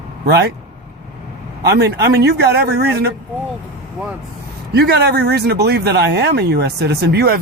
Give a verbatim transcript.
right? I mean, I mean, you've got every reason to. I've been fooled once. You got every reason to believe that I am a U S citizen, but you have